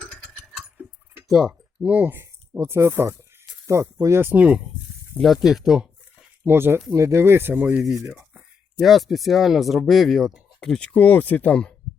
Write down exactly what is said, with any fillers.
Так, ну, оце так. Так, поясню для тих, хто може не дивився мої відео. Я спеціально зробив і от крючковці там